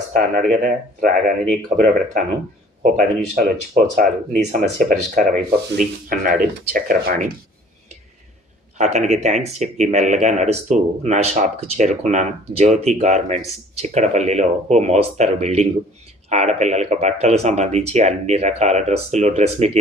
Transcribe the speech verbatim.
అన్నాడు కదా, రాగానే నీకు కబురు పెడతాను, ఓ పది నిమిషాలు వచ్చిపో చాలు, నీ సమస్య పరిష్కారం అయిపోతుంది అన్నాడు చక్రపాణి. అతనికి థ్యాంక్స్ చెప్పి మెల్లగా నడుస్తూ నా షాప్కి చేరుకున్నాను. జ్యోతి గార్మెంట్స్, చిక్కడపల్లిలో ఓ మోస్తరు బిల్డింగు. ఆడపిల్లలకు బట్టలు సంబంధించి అన్ని రకాల డ్రెస్సులు, డ్రెస్ మెటీరియల్